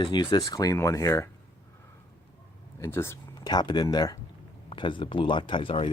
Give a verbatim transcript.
Just use this clean one here and just cap it in there because the blue Loctite is already